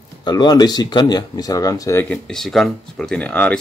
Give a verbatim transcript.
Lalu Anda isikan ya, misalkan saya ingin isikan seperti ini, Aris